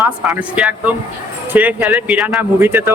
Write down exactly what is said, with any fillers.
মানুষকে একদম খেয়ে ফেলে পিরানহা মুভিতে। তো